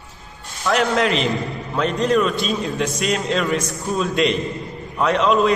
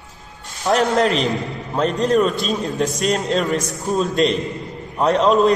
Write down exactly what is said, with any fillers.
I am Mariam. My daily routine is the same every school day. I always